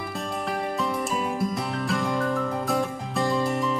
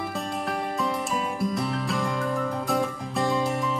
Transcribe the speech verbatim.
(no speech)